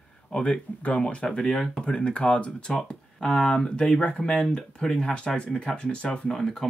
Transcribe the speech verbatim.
of it, go and watch that video. I'll put it in the cards at the top. Um, they recommend putting hashtags in the caption itself, not in the comments.